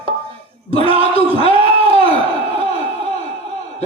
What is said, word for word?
बड़ा दुख है